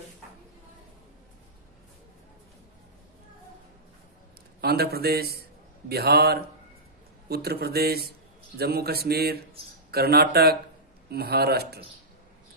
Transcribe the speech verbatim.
Andhra Pradesh, Bihar, Uttar Pradesh, Jammu Kashmir, Karnataka, Maharashtra.